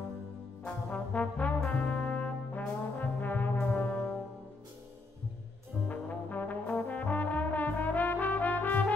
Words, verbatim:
(no speech)